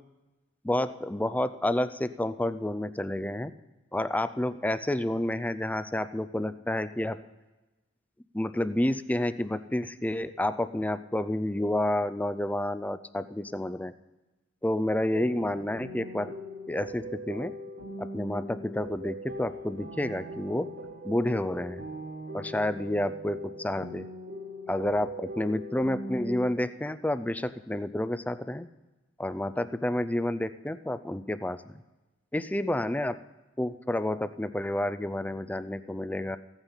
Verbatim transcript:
बहुत बहुत अलग से कंफर्ट जोन में चले गए हैं। और आप लोग ऐसे जोन में हैं जहां से आप लोग को लगता है कि आप मतलब बीस के हैं कि बत्तीस के, आप अपने आप को अभी भी युवा, नौजवान और छात्री समझ रहे हैं। तो मेरा यही मानना है कि एक बार ऐसी स्थिति में अपने माता पिता को देखिए तो आपको दिखेगा कि वो बूढ़े हो रहे हैं, और शायद ये आपको एक उत्साह दे। अगर आप अपने मित्रों में अपनी जीवन देखते हैं तो आप बेशक अपने मित्रों के साथ रहें, और माता पिता में जीवन देखते हैं तो आप उनके पास रहें। इसी बहाने आपको थोड़ा बहुत अपने परिवार के बारे में जानने को मिलेगा,